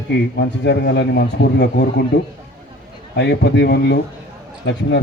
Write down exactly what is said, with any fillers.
మంచి జరగాలని మనస్ఫూర్తిగా కోరుకుంటూ అయ్యప్ప దీవెనలు లక్ష్మీ